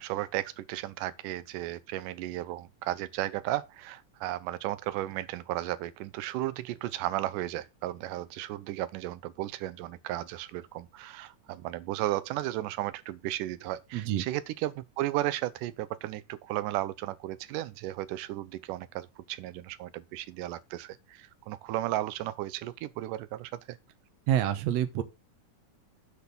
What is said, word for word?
সবার একটা এক্সপেকটেশন থাকে যে ফ্যামিলি এবং কাজের জায়গাটা আ মানে চমৎকারভাবে মেইনটেইন করা যাবে। কিন্তু শুরুর দিকে একটু ঝামেলা হয়ে যায়। কারণ দেখা যাচ্ছে শুরুর দিকে আপনি যেমনটা বলছিলেন যে অনেক কাজ আসলে এরকম আ মানে বোঝা যাচ্ছে না, যেজন্য সময়টা একটু বেশি দিতে হয়। জি। সেক্ষেত্রে কি আপনি পরিবারের সাথে এই ব্যাপারটা নিয়ে একটু খোলামেলা আলোচনা করেছিলেন? যে হয়তো শুরুর দিকে অনেক কাজ বুঝছি না, এজন্য সময়টা বেশি দেয়া লাগতেছে। কোন খোলামেলা আলোচনা হয়েছিল কি পরিবারের কারো সাথে? হ্যাঁ, আসলে প